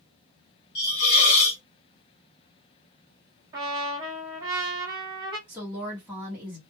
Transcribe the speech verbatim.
So Lord Fawn is